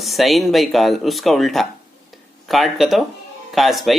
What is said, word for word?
sign by कास, उसका उल्टा काट का तो कास बाई